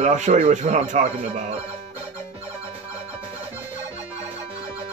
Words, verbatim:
I'll show you which one I'm talking about.